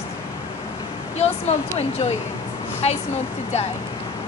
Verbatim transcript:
You'll smoke to enjoy it. I smoke to die.